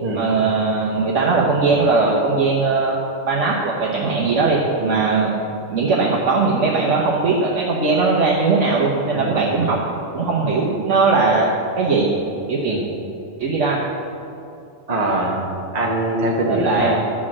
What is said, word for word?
mà người ta nói là không gian là không gian uh, Banach hoặc là chẳng hạn gì đó đi, mà những cái bạn học toán thì mấy bạn đó không biết là cái không gian nó ra như thế nào luôn, nên là các bạn cũng học cũng không hiểu nó là cái gì, kiểu gì kiểu gì đó. À, anh theo cái lại